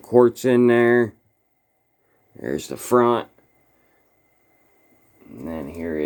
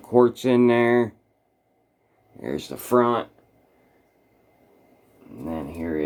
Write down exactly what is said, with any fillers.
quartz in there. There's the front. And then here